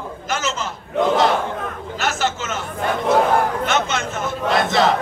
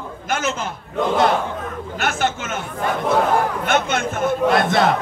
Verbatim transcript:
Naloba, Loba, Nasakola, Napanza, Panza.